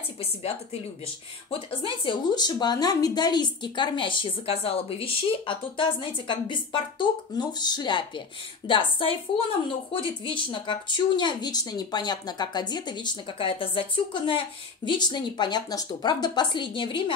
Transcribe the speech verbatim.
типа себя-то ты любишь. Вот, знаете, лучше бы она медалистки кормящие заказала бы вещей, а то та, знаете, как беспорток, но в шляпе. Да, с айфоном, но ходит вечно как чуня, вечно непонятно как одета, вечно какая-то затюканная, вечно непонятно что. Правда, последнее время